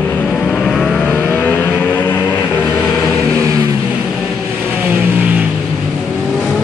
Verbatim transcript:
(no speech)